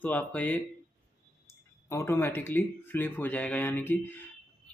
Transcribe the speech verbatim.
तो आपका ये ऑटोमेटिकली फ्लिप हो जाएगा, यानी कि